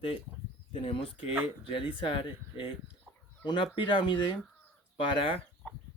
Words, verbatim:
tenemos que realizar eh, una pirámide para